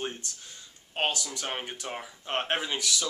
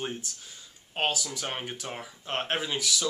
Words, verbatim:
It's awesome sounding guitar. Uh, everything's so